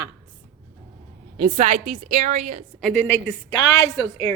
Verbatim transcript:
inside these areas, and then they disguise those areas